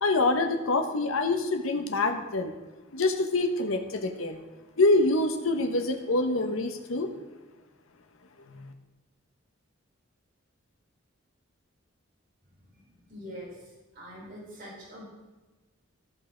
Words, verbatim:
I order the coffee I used to drink back then, just to feel connected again. Do you used to revisit old memories too? Yes, and it's such a